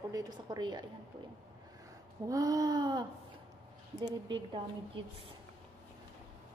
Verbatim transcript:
dito sa Korea. Ayan po yan. Wow! Very big damages.